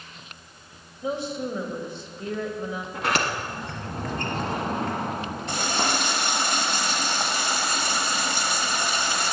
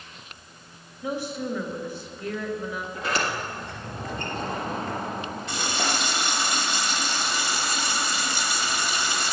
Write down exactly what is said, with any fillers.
No sooner was the spirit monarch